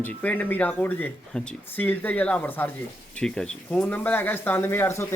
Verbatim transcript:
ਜੀ ਪਿੰਡ ਮੀਰਾਂਕੋਟ ਜੇ ਹਾਂਜੀ ਤਹਿਸੀਲ ਤੇ ਜ਼ਿਲ੍ਹਾ ਅੰਮ੍ਰਿਤਸਰ ਜੀ ਠੀਕ ਹੈ ਜੀ ਫੋਨ ਨੰਬਰ ਹੈਗਾ ਸਤਾਨਵੇਂ ਅੱਠ ਸੌ